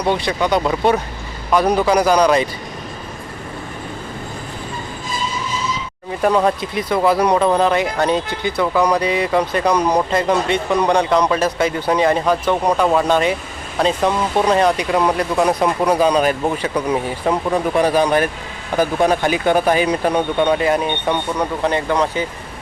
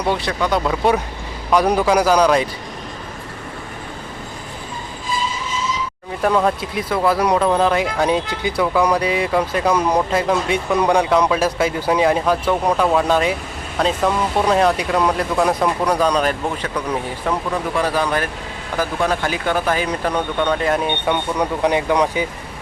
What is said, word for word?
बघू शकता आता भरपूर अजून दुकानं जाणार आहेत मित्रांनो. हा चिखली चौक अजून मोठा होणार आहे आणि चिखली चौकामध्ये कम से कम मोठा एकदम ब्रिज पण बनेल काम पडल्यास काही दिवसांनी आणि हा चौक मोठा वाढणार आहे आणि संपूर्ण हे अतिक्रमणातले दुकानं संपूर्ण जाणार आहेत. बघू शकता तुम्ही हे संपूर्ण दुकानं जाणार आहेत. आता दुकानं खाली करत आहे मित्रांनो दुकानवाले आणि संपूर्ण दुकानं एकदम असे